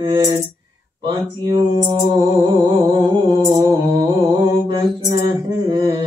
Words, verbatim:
पंथियों बसना है।